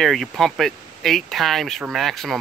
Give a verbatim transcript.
There, you pump it eight times for maximum